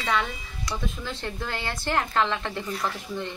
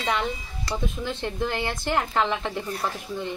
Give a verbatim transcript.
ডাল কত সুন্দর সেদ্ধ হয়ে গেছে আর কালারটা দেখুন কত সুন্দর।